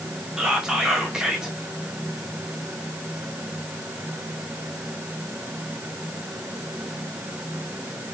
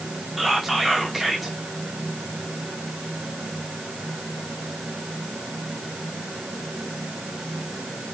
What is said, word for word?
Locate.